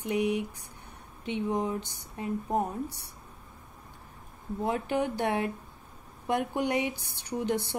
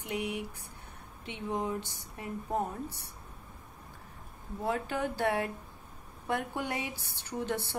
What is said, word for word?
lakes, rivers and ponds. Water that percolates through the soil